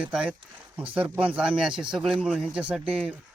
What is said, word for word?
येत आहेत. मग सरपंच आम्ही असे सगळे मिळून ह्यांच्यासाठी